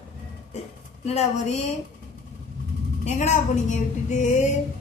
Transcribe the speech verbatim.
என்னடா பொரி எங்கடா போனீங்க விட்டுட்டு?